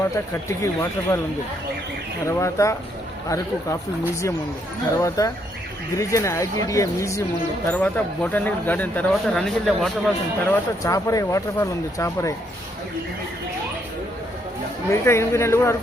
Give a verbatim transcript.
తర్వాత కట్టికి water fall ఉంది, తర్వాత అరకు కాఫీ మ్యూజియం ఉంది, తర్వాత గిరిజన ఐటీడీఏ మ్యూజియం ఉంది, తర్వాత బొటానికల్ గార్డెన్, తర్వాత రణగిల్ల వాటర్ ఫాల్స్ ఉంది, తర్వాత చాపరై వాటర్ ఫాల్ ఉంది చాపరై. మిగతా ఎనిమిది నెలలు కూడా